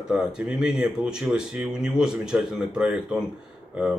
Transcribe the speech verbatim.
Тем не менее, получилось и у него замечательный проект. Он